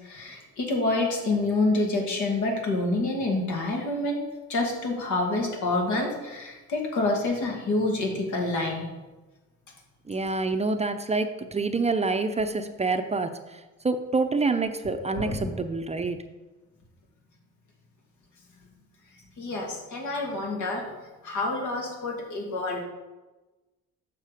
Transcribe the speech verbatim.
It avoids immune rejection, but cloning an entire human just to harvest organs, that crosses a huge ethical line. Yeah, you know, that's like treating a life as a spare parts. So totally unex- unacceptable, right? Yes, and I wonder how laws would evolve